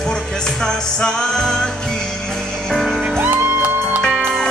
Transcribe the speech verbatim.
porque estás aquí.